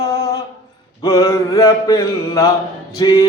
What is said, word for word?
గొర్రె పిల్ల జీ